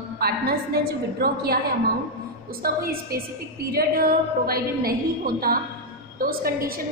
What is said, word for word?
partners ने जो withdraw किया है अमाउंट, उसका कोई स्पेसिफिक पीरियड प्रोवाइडेड नहीं होता, तो उस कंडीशन